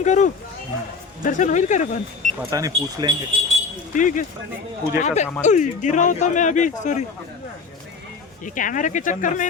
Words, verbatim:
करूं दर्शन होईल का रे पण पता नहीं पूछ लेंगे ठीक है पूजा का सामान गिरा होता मैं अभी सॉरी ये कैमरे के चक्कर में